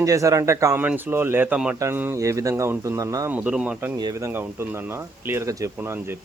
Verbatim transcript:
ఏం చేశారంటే కామెంట్స్లో లేత మటన్ ఏ విధంగా ఉంటుందన్న, ముదురు మటన్ ఏ విధంగా ఉంటుందన్న క్లియర్గా చెప్పునా అని చెప్పి